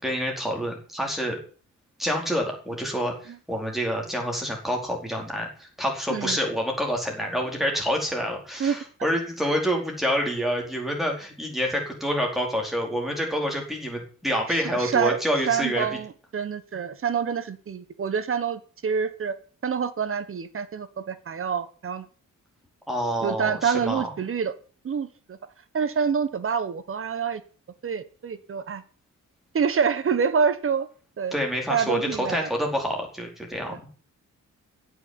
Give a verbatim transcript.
跟一个人讨论，他是江浙的，我就说我们这个江河四省高考比较难，他说不是，我们高考才难，然后我就开始吵起来了。我说你怎么这么不讲理啊？你们那一年才多少高考生？我们这高考生比你们两倍还要多，教育资源比真的是山东真的是第一，我觉得山东其实是山东和河南比山西和河北还要还要哦，就单单论录取率的录取的话，但是山东九八五和二幺幺，所以所以就哎，这个事儿没法说。对，对没法说，就投胎投的不好，就就这样。